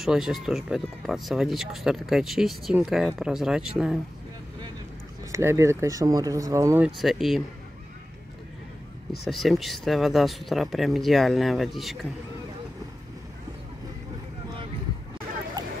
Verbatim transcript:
Я сейчас тоже пойду купаться. Водичка что такая чистенькая, прозрачная. После обеда, конечно, море разволнуется, и не совсем чистая вода. С утра прям идеальная водичка.